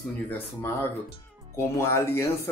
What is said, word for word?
no universo Marvel como a Aliança